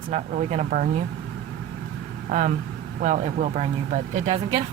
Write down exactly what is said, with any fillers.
It's not really going to burn you. Um, well, it will burn you, but it doesn't get hot.